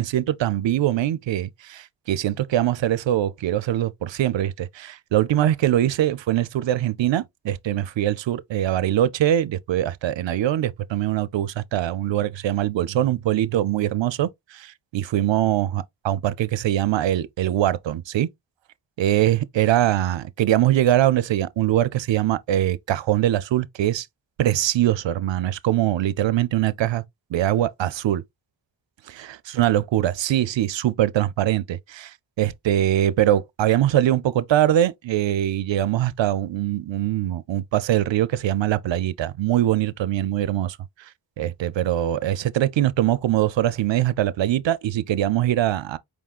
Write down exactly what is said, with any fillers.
Me siento tan vivo, men, que, que siento que vamos a hacer eso, quiero hacerlo por siempre, ¿viste? La última vez que lo hice fue en el sur de Argentina, este, me fui al sur, eh, a Bariloche, después hasta en avión, después tomé un autobús hasta un lugar que se llama El Bolsón, un pueblito muy hermoso, y fuimos a, a un parque que se llama el, el Wharton, ¿sí? Eh, era, queríamos llegar a donde se llama, un lugar que se llama eh, Cajón del Azul, que es precioso, hermano, es como literalmente una caja de agua azul. Es una locura, sí, sí, súper transparente. Este, pero habíamos salido un poco tarde eh, y llegamos hasta un, un, un pase del río que se llama La Playita. Muy bonito también, muy hermoso. Este, pero ese trekking nos tomó como dos horas y media hasta la playita y si queríamos ir a, a-